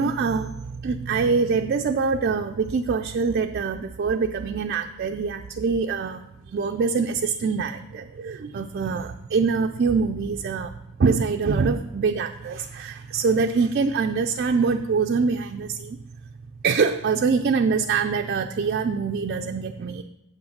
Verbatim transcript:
Uh, I read this about uh, Vicky Kaushal that uh, before becoming an actor, he actually uh, worked as an assistant director of uh, in a few movies uh, beside a lot of big actors, so that he can understand what goes on behind the scene. Also, he can understand that a three-hour movie doesn't get made.